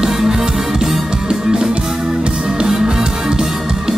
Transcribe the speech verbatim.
(no speech)